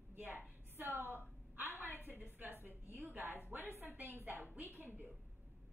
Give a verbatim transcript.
Yeah, so I wanted to discuss with you guys, what are some things that we can do